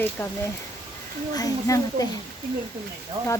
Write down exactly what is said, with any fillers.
kami. Ay, na natin.